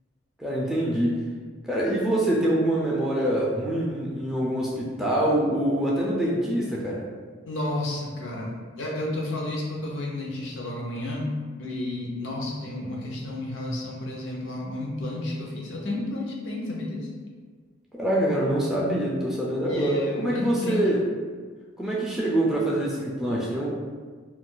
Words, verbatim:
Cara, entendi. Cara, e você tem alguma memória ruim em algum hospital ou até no dentista, cara? Nossa, cara, eu, eu, eu falo isso porque eu vou ir no dentista logo amanhã e, nossa, eu tenho uma questão em relação, por exemplo, a um implante que eu fiz. Eu tenho um implante de dente, sabia disso? Caraca, cara, eu não sabia, tô sabendo E agora. é, Como é que eu não você, tenho. como é que chegou para fazer esse implante? Tem um...